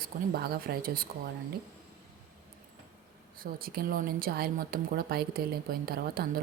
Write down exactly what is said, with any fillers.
వేసుకొని బాగా ఫ్రై చేసుకోవాలండి. సో చికెన్లో నుంచి ఆయిల్ మొత్తం కూడా పైకి తేలిపోయిన తర్వాత అందులో